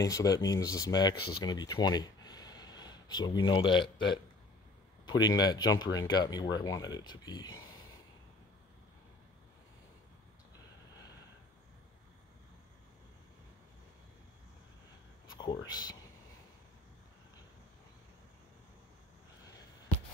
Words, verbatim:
So that means this max is going to be twenty. So we know that that putting that jumper in got me where I wanted it to be. Of course.